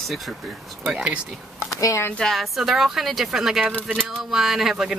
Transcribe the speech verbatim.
Six root beer. It's quite yeah. tasty. And uh, so they're all kind of different. Like I have a vanilla one, I have like an